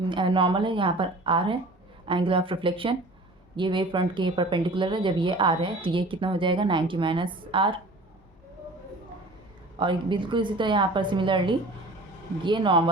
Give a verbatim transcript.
Normal है, यहाँ पर आर है, एंगल ऑफ रिफ्लेक्शन ये वेव फ्रंट के परपेंडिकुलर है, जब ये आर है तो ये कितना हो जाएगा नाइन्टी माइनस आर। और बिल्कुल इसी तरह यहाँ पर सिमिलरली ये नॉर्मल